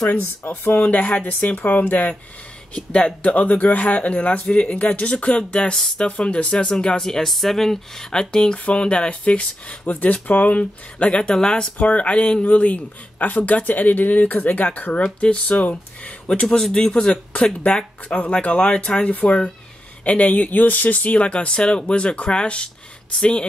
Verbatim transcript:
friend's phone that had the same problem that he, that the other girl had in the last video. And guys, just to clear up that stuff from the Samsung Galaxy S seven, I think, phone that I fixed with this problem. Like at the last part, I didn't really, I forgot to edit it in because it got corrupted. So what you're supposed to do, you're supposed to click back uh, like a lot of times before, and then you you should see like a setup wizard crash scene.